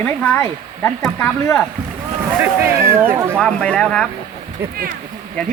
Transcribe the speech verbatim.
ไม่พายดันจับกาบเรือโอ้คว่ำไปแล้วครับอย่างที่